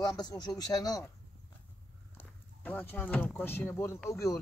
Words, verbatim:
من بس أشوف بشرنا. ما كان قاشين بردم أو بيول.